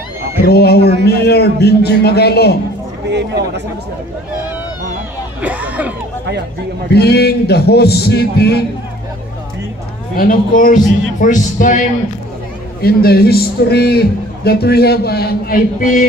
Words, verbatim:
Through our Mayor Benji Magalong, being the host city, and of course, first time in the history that we have an I P